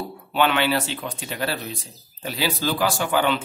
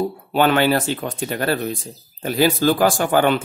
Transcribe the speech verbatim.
One minus E cos theta আকারে রয়েছে। তাহলে হেন্স লোকাস অফ আরন